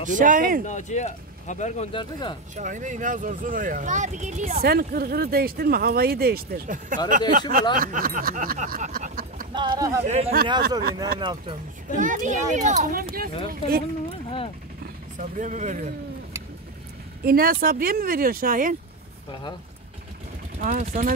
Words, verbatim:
Şahin. Haber gönderdi de. Şahin'e iner zor zor ya. Abi geliyor. Sen kırgırı değiştirme, havayı değiştir. Karı değiştirme lan. Şey iner zor iner ne yapacağım? Abi geliyor. Sabriye mi veriyor? İner Sabriye mi veriyorsun Şahin? Aha. Aa, sana